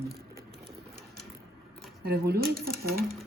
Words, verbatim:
регулюється по